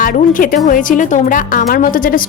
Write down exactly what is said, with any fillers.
দারুণ খেতে হয়েছিল। তোমরা আমার মতো যারা